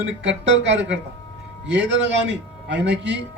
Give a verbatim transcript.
cutter కార్యకర్త ఏదైనా కానీ ఆయనకి